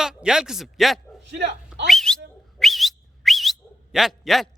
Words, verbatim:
Gel kızım gel. Şila. Gel gel.